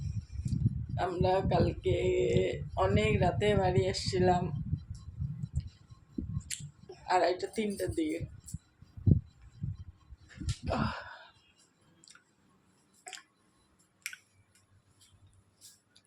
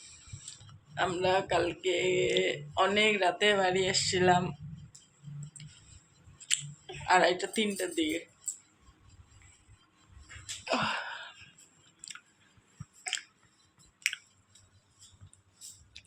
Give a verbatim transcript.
আমরা কালকে অনেক রাতে বাড়ি এসেছিলাম, আড়াইটা তিনটার দিকে।